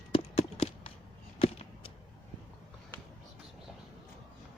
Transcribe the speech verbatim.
(no speech)